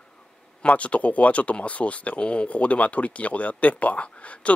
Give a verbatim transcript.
まあちょっとここはちょっとまあそうですね、おここでまあトリッキーなことやって、バーン。ちょっと